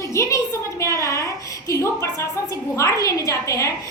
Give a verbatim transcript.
तो ये नहीं समझ में आ रहा है कि लोग प्रशासन से गुहार लेने जाते हैं